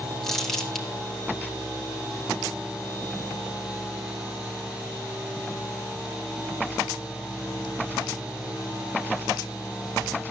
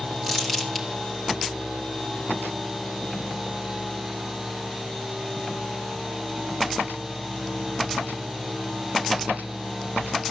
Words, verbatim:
(no speech)